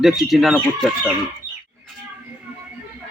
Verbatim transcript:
দেখছি চিন্তা না করতে একটা আমি।